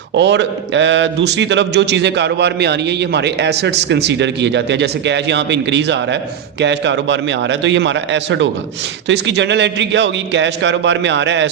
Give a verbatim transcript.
और दूसरी तरफ जो चीज़ें कारोबार में आ रही है ये हमारे एसेट्स कंसीडर किए जाते हैं। जैसे कैश यहाँ पे इंक्रीज़ आ रहा है, कैश कारोबार में आ रहा है तो ये हमारा एसेट होगा। तो इसकी जर्नल एंट्री क्या होगी, कैश कारोबार में आ रहा है